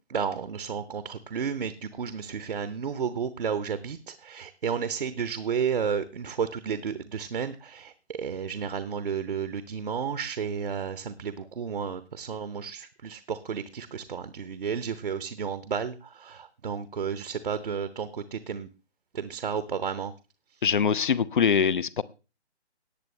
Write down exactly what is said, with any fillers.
Ben, on ne se rencontre plus, mais du coup, je me suis fait un nouveau groupe là où j'habite et on essaye de jouer euh, une fois toutes les deux, deux semaines, et généralement le, le- le dimanche, et euh, ça me plaît beaucoup. Moi, de toute façon, moi, je suis plus sport collectif que sport individuel. J'ai fait aussi du handball, donc euh, je sais pas, de ton côté, t'aimes, t'aimes ça ou pas vraiment? J'aime aussi beaucoup les, les sports